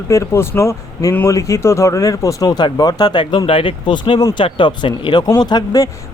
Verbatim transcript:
গল্পের প্রশ্ন, নিম্নলিখিত ধরনের প্রশ্নও থাকবে, অর্থাৎ একদম ডাইরেক্ট প্রশ্ন এবং চারটে অপশান এরকমও থাকবে,